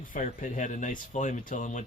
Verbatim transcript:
The fire pit had a nice flame until I went